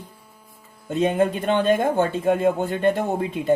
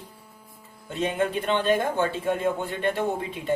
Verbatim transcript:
और ये एंगल कितना हो जाएगा, वर्टिकली अपोजिट है तो वो भी थीटा